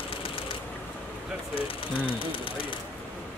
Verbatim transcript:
Grazie. Mm. Uh,